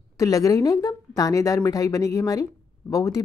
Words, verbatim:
तो लग रही ना एकदम दानेदार मिठाई बनेगी हमारी, बहुत ही